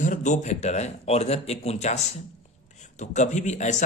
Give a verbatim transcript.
इधर दो फैक्टर है और इधर एक उनचास है, तो कभी भी ऐसा